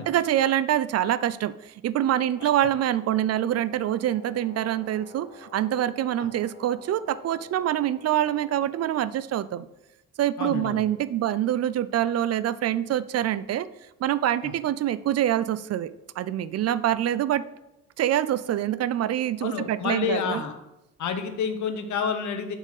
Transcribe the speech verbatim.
కరెక్ట్‌గా చేయాలంటే అది చాలా కష్టం. ఇప్పుడు మన ఇంట్లో వాళ్ళమే అనుకోండి నలుగురంటే రోజు ఎంత తింటారో అని తెలుసు. అంతవరకే మనం చేసుకోవచ్చు. తక్కువొచ్చినా మనం ఇంట్లో వాళ్ళమే కాబట్టి మనం అడ్జస్ట్ అవుతాం. సో, ఇప్పుడు అవునండి. మన అవును. ఇంటికి బంధువులు, చుట్టాల్లో లేదా ఫ్రెండ్స్ వచ్చారంటే మనం క్వాంటిటీ హ్మ్. కొంచెం ఎక్కువ చేయాల్సొస్తది. అది మిగిలినా పర్లేదు. బట్ చేయాల్సొస్తది. ఎందుకంటే మరీ అవును. చూసి పెట్టలేం మళ్ళీ గదా! ఆహ్, అడిగితే ఇంకొంచెం కావాలని అడిగితే